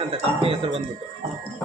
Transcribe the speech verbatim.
ಅಂತ ಕಂಪನಿ ಹೆಸರು ಬಂದ್ಬಿಟ್ಟು